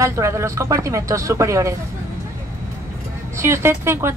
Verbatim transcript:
a la altura de los compartimentos superiores. Si usted se encuentra